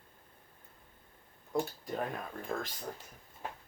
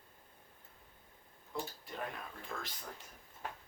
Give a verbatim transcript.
Oh, did I not reverse it?